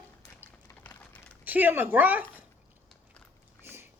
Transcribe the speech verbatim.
Kia McGrath.